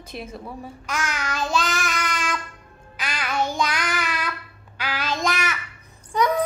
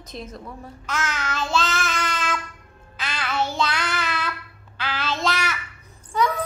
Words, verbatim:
Chuyện sự bố mà I love I love I love